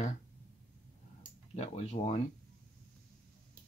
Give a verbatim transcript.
That was one.